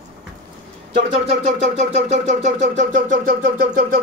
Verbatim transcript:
चल चल चल चल चल चल चल चल चल चल चल चल चल चल चल चल चल चल